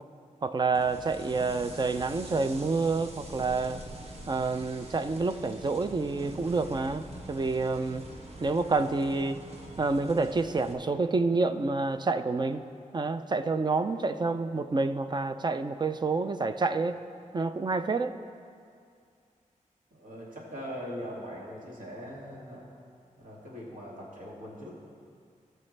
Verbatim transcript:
hoặc là chạy ờ, trời nắng trời mưa, hoặc là ờ, chạy những cái lúc rảnh rỗi thì cũng được mà. Tại vì ờ, nếu mà cần thì ờ, mình có thể chia sẻ một số cái kinh nghiệm ờ, chạy của mình. Ờ, chạy theo nhóm, chạy theo một mình, hoặc là chạy một cái số cái giải chạy ấy, nó cũng hay phết đấy. Ờ, chắc ờ, nhờ bạn chia sẻ ờ, cái việc mà tập chạy một mình trước.